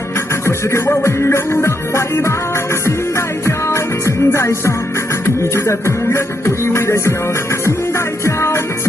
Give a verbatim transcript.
可是给我温柔的怀抱，期待着情在烧，你就在不远不依偎的笑，期待着